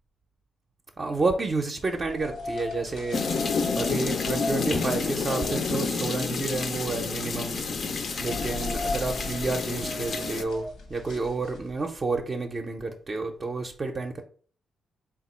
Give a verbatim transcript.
हाँ, वो आपकी यूसेज पे डिपेंड करती है। जैसे अभी ट्वेंटी ट्वेंटी फाइव के हिसाब से तो सोलह जी बी रैम वो है मिनिमम। लेकिन अगर आप वी आर गेम्स खेलते हो या कोई और यू नो फोर के में गेमिंग करते हो तो उस पर डिपेंड कर